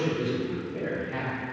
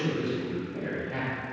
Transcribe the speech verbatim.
show visible repair happen.